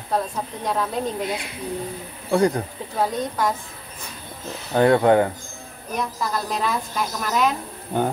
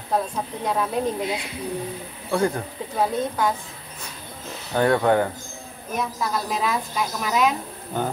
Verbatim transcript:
Kalau Sabtunya rame, Minggunya sepi. Oh gitu? Kecuali pas hari Lebaran. Iya, tanggal merah kayak kemarin.